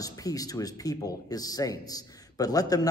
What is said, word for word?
peace to his people, his saints. But let them not